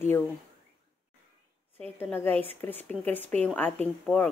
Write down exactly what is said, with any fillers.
So, ito na guys, crispy crispy yung ating pork.